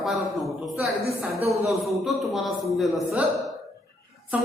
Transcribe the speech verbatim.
पारत होत असतो. अगदी साध्या उदाहरण सांगतो तुम्हाला समजेल असं.